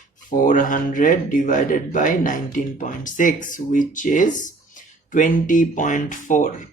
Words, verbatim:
four hundred divided by nineteen point six, which is twenty point four.